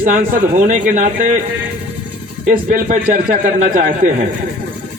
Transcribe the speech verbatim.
सांसद होने के नाते इस बिल पर चर्चा करना चाहते हैं।